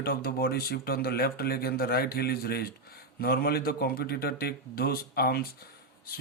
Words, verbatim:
of the body shift on the left leg and the right heel is raised. Normally the competitor takes those arms